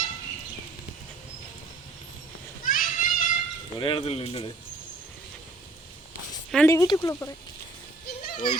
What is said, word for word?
ஒரே இடத்துல நின்னுடு. நான் வீட்டுக்குள்ள போறேன். போய்